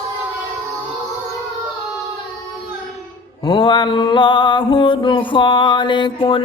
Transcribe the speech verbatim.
هو الله الخالق